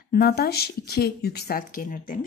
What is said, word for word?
Nadaş iki yükseltgenir demiş.